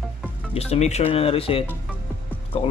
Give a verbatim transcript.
Just to make sure na na-reset,